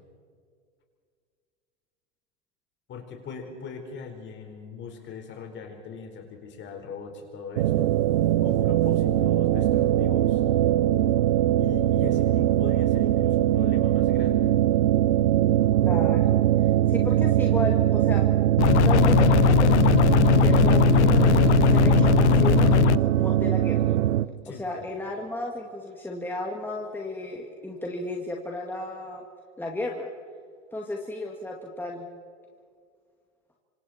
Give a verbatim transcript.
Porque puede, puede que alguien busque desarrollar inteligencia artificial, robots y todo esto con propósitos destructivos. Y, y ese podría ser incluso un problema más grande. Claro. Sí, porque es igual, o sea, como de la guerra. O sea, en armas, en construcción de armas, de inteligencia para la, la guerra. Entonces sí, o sea, total.